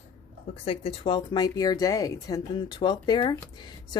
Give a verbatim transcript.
Looks like the twelfth might be our day, tenth and the twelfth there. So